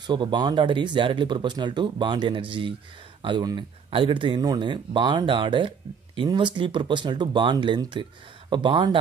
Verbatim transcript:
So இப்போ bond order is directly proportional to bond energy, அது ஒன்று. அதுக்கடுத்து இன்னொன்று bond order inversely proportional to bond length. இப்போ பாண்ட்